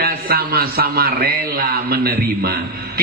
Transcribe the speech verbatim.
sama-sama rela menerima.